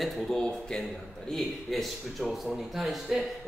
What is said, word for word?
都道府県だったり市区町村に対して